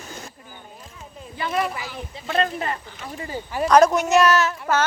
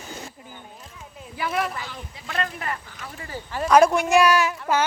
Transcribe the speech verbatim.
അവിടെ കുഞ്ഞാ